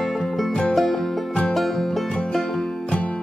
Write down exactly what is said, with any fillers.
(no speech)